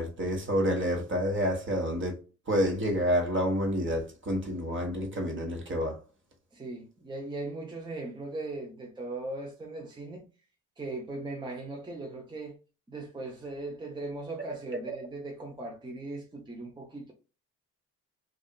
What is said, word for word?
Esté sobre alerta de hacia dónde puede llegar la humanidad si continúa en el camino en el que va. Sí, y hay, y hay muchos ejemplos de, de todo esto en el cine que pues me imagino que yo creo que después eh, tendremos ocasión de, de de compartir y discutir un poquito.